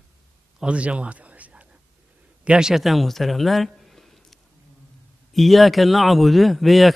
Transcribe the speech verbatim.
Aziz cemaatimiz yani. Gerçekten muhteremler İyyâke na'budu ve